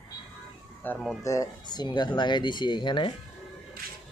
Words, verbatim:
তার মধ্যে সিম গাছ লাগাই দিছি এখানে।